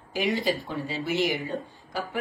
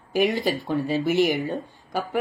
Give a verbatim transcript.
ಎಳ್ಳು ತೆಗೆದುಕೊಂಡಿದ್ದೇನೆ, ಬಿಳಿ ಎಳ್ಳು. ಕಪ್ಪೆ